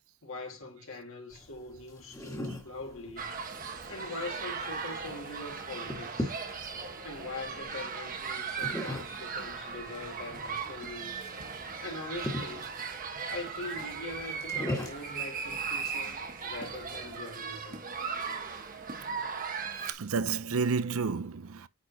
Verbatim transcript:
why some channels show news too loudly, and why some focus only on politics, and why entertainment news sometimes becomes bigger than actual news. And honestly, I feel media has become more like information rather than journalism. That's really true.